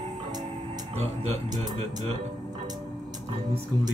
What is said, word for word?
Da, da, da, da, da. Bagus kumplit.